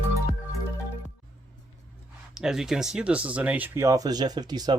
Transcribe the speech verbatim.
As you can see, this is an H P Office J fifty-seven